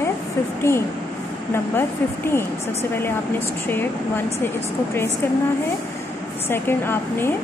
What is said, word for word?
है fifteen, number fifteen. सबसे पहले आपने स्ट्रेट वन से इसको ट्रेस करना है, सेकंड आपने